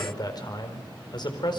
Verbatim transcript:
at that time as a press